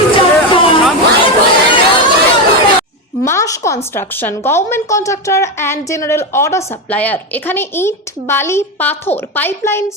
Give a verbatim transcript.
Mass construction government contractor and general order supplier. এখানে ইট, বালি, পাথর, পাইপলাইন,